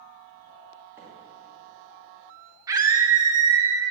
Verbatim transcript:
(no speech)